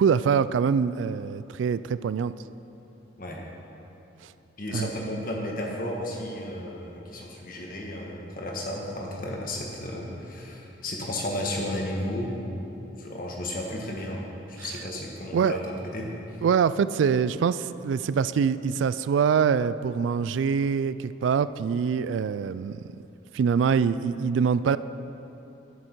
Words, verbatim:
beaucoup d'affaires quand même euh, très, très poignantes. Ouais. Puis il y a certainement plein de métaphores aussi euh, qui sont suggérées euh, à travers ça, à travers cette, euh, ces transformations d'animaux. Alors, je me souviens plus très bien. Je ne sais pas si comment ouais. on l'a interprété. Ouais, en fait, c'est, je pense que c'est parce qu'il s'assoit euh, pour manger quelque part, puis euh, finalement, il ne demande pas